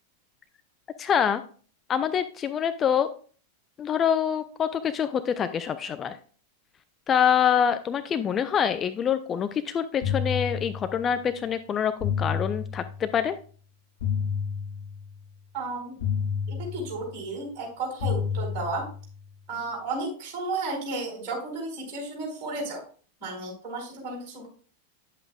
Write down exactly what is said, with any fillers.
আচ্ছা, আমাদের জীবনে তো ধরো কত কিছু হতে থাকে সব সময়। তা তোমার কি মনে হয় এগুলোর কোনো কিছুর পেছনে, এই ঘটনার পেছনে কোনো রকম কারণ থাকতে পারে? আম, এটা একটু জটিল এক কথায় উত্তর দেওয়া। আহ, অনেক সময় আর কি, যখন তুমি সিচুয়েশনে পড়ে যাও, মানে তোমার সাথে কোনো কিছু